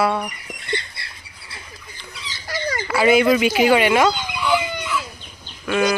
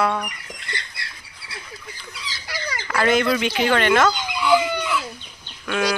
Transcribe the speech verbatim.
আৰু এইবোৰ বিক্ৰী কৰে ন